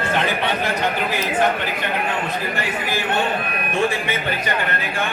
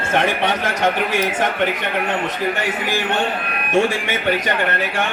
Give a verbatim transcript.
साढ़े पाँच लाख छात्रों की एक साथ परीक्षा करना मुश्किल था, इसलिए वो दो दिन में परीक्षा कराने का